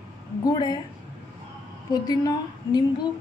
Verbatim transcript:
गुड़ है, पुदीना, नींबू